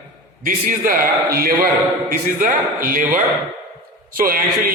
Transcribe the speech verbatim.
This is the lever. This is the lever. So actually